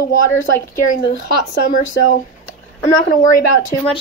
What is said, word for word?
The water's like during the hot summer, so I'm not going to worry about it too much.